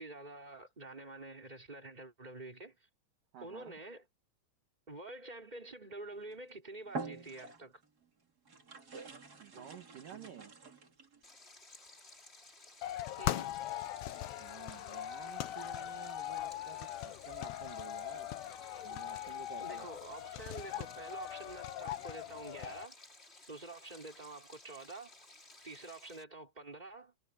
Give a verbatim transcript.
काफी ज्यादा जाने माने रेसलर हैं डब्ल्यू डब्ल्यू ई के, हाँ, उन्होंने world championship W W E में कितनी बार जीती है अब तक? जॉन सीना ने देखो ऑप्शन, देखो पहला ऑप्शन मैं आपको देता हूँ ग्यारह, दूसरा ऑप्शन देता हूँ आपको चौदह, तीसरा ऑप्शन देता हूँ पंद्रह,